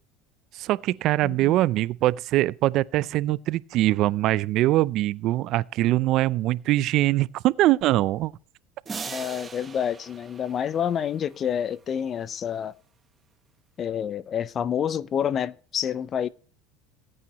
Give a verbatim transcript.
Só que, cara, meu amigo, pode ser, pode até ser nutritiva, mas meu amigo, aquilo não é muito higiênico, não. É verdade, né? Ainda mais lá na Índia, que é, tem essa. É famoso por, né, ser um país